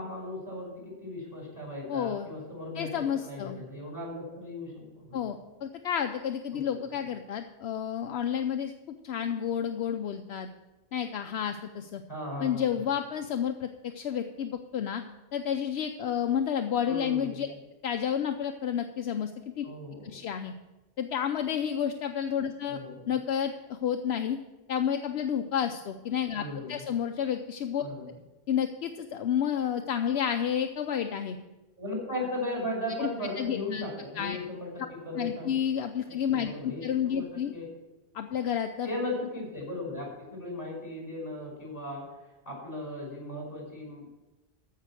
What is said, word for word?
माणसावरती किती विश्वास ठेवायचा हो, किंवा ते समोरच्याला किती नाही समजतं. भेटायचं एवढा अंदाज तर येऊ शकतो. हो. फक्त काय होतं कधी-कधी लोकं काय करतात अ, ऑनलाईनमध्ये खूप छान गोड-गोड बोलतात, नाही का? हां, असं-तसं. हां, हां, पण हां. जेव्हा आपण समोर प्रत्यक्ष व्यक्ती बघतो ना, तर त्याची जी एक अ, म्हणतात ना बॉडी लँग्वेज जी हं. त्याच्यावरून आपल्याला खरं नक्की समजतं की ती हो, व्यक्ती हो. कशी आहे. तर त्यामध्ये ही गोष्ट आपल्याला थोडंसं बरोबर. नकळत होत नाही. त्यामुळे एक आपला धोका असतो, की नाही का आपण त्या हं. समोरच्या व्यक्तीशी बोलतोय, बरोबर. ती नक्कीच मग चांगली आहे का वाईट आहे? म्हणजे त्याचा गैरफायदा पण गैरफायदा थोडक्यात घेऊ घेतात का शकतात. काय? हे शंभर टक्के आपली खरं माहिती सांगितलं. आपली सगळी माहिती बरोबर. हे विचारून शंभर घेतील. टक्के आपल्या घरातलं देणं चुकीचं आहे. बरोबर आहे. आपली सगळी माहिती देणं किंवा आपलं जी महत्त्वाची